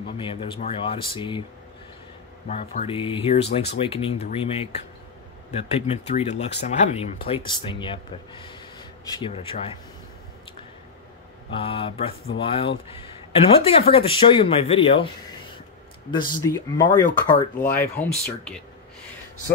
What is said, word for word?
I mean, there's Mario Odyssey, Mario Party. Here's Link's Awakening, the remake, the Pikmin three Deluxe demo. I haven't even played this thing yet, but I should give it a try. Uh, Breath of the Wild. And one thing I forgot to show you in my video, this is the Mario Kart Live Home Circuit.